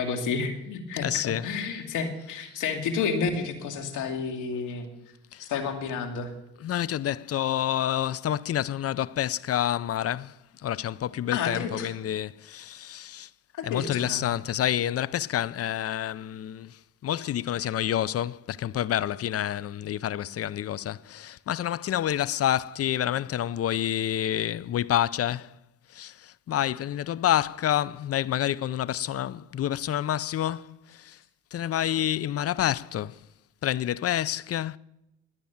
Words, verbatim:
così. Eh Ecco. sì. Se- Senti, tu invece che cosa stai, stai combinando? No, io ti ho detto, stamattina sono andato a pesca a mare. Ora c'è un po' più bel Ah, tempo, addirittura. quindi è molto Addirittura. rilassante. Sai, andare a pesca, ehm, molti dicono sia noioso, perché un po' è vero, alla fine non devi fare queste grandi cose. Ma se una mattina vuoi rilassarti, veramente non vuoi, vuoi pace, vai, prendi la tua barca, vai magari con una persona, due persone al massimo, te ne vai in mare aperto, prendi le tue esche,